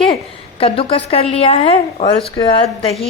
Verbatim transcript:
के कद्दूकस कर लिया है और उसके बाद दही